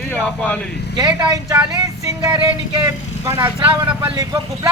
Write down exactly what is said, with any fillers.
ఆపాలి, కేటాయించాలి సింగరేణికే మన శ్రావణపల్లి బొగ్గు